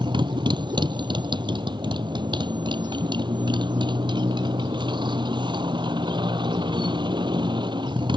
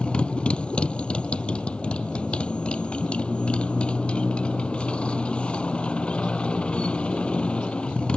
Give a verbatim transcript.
(no speech)